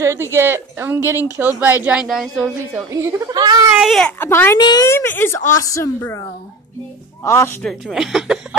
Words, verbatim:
To get, I'm getting killed by a giant dinosaur. Please help me. Hi, my name is Awesome Bro. Ostrich man.